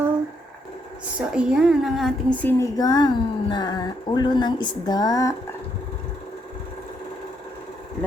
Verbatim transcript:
So, ayan ang ating sinigang na ulo ng isda.